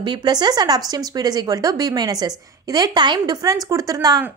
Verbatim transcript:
b plus s and upstream speed is equal to b minus s. இதே time difference கொடுத்திருந்தாங்க